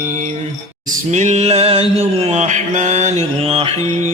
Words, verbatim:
بسم الله الرحمن الرحيم